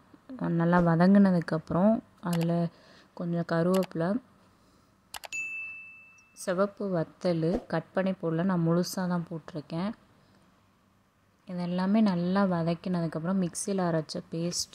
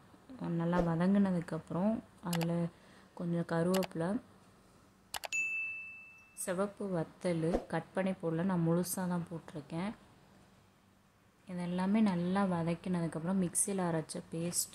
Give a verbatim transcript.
நல்லா வதங்கினதுக்கப்புறம் அதில் கொஞ்சம் கருவேப்பிலை, சிவப்பு வத்தல் கட் பண்ணி போடல, நான் முழுசாக தான் போட்டிருக்கேன். இதெல்லாமே நல்லா வதக்கினதுக்கப்புறம் மிக்சியில் அரைச்ச பேஸ்ட்